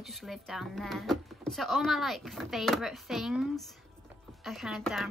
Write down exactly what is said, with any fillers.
just live down there. So all my like favourite things are kind of down